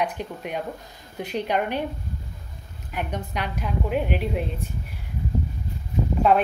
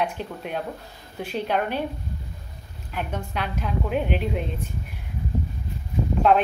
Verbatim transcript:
আজকে করতে যাব, তো সেই কারণে একদম স্নান টান করে রেডি হয়ে গেছি। বাবা